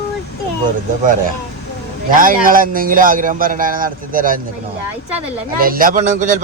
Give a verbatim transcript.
വെറുതെ പറയാ. ഞാൻ നിങ്ങളെന്തെങ്കിലും ആഗ്രഹം പറഞ്ഞാൽ നടത്തി തരാൻ നിൽക്കണോ? എല്ലാ പെണ്ണുങ്ങൾക്കും